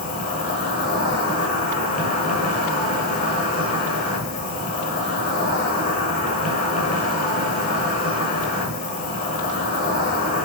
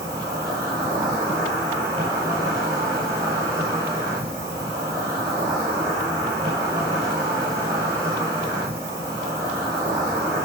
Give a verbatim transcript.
(no speech)